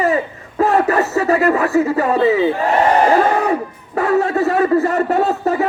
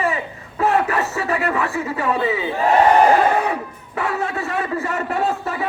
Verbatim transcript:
প্রকাশ্যে তাকে ফাঁসি দিতে হবে এবং বাংলাদেশের বিচার ব্যবস্থাকে